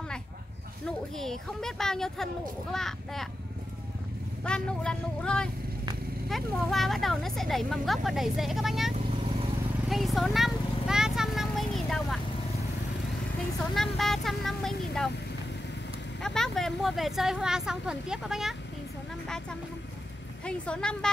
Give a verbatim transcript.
này. Nụ thì không biết bao nhiêu thân nụ các bạn. Đây ạ. Toàn nụ là nụ thôi. Hết mùa hoa bắt đầu nó sẽ đẩy mầm gốc và đẩy rễ các bác nhá. Hình số năm ba trăm năm mươi nghìn đồng ạ. Hình số năm ba trăm năm mươi nghìn đồng. Các bác về mua về chơi hoa xong thuần tiếp các bác nhá. Hình số năm ba trăm năm mươi. Hình số năm ba